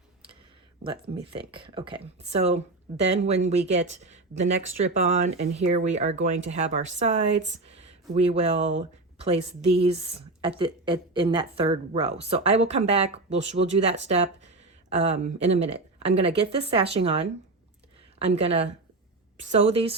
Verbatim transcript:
Let me think. Okay, so then when we get the next strip on, and here we are going to have our sides, we will place these at the at, in that third row. So I will come back, we'll, we'll do that step um, in a minute. I'm gonna get this sashing on. I'm gonna sew these